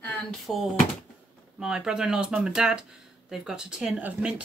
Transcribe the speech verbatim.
And for my brother-in-law's mum and dad, they've got a tin of mint